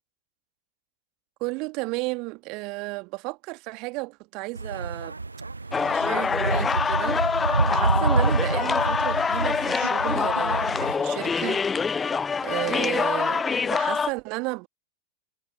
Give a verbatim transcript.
كله تمام. أه بفكر في حاجة وكنت عايزة أشير معاكي كده. حاسة إن أنا بقالي فترة طويلة في الشغل في الشركة. أه حاسة إن أنا